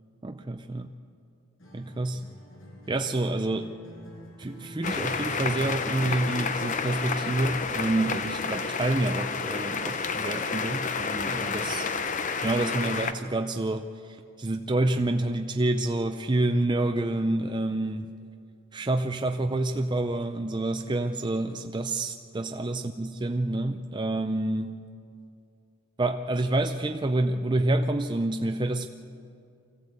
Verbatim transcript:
Okay, ja, krass. Ja, ist so, also fühle ich auf jeden Fall sehr auch irgendwie die, diese Perspektive. Und ich glaube, teilen ja auch äh, sehr viele. Und das, genau, dass man ja sagt, so gerade so diese deutsche Mentalität, so viel Nörgeln, ähm, schaffe, schaffe, Häusle baue und sowas, gell? So, so das, das alles so ein bisschen, ne? Ähm, wa- also ich weiß auf jeden Fall, wo, wo du herkommst und mir fällt das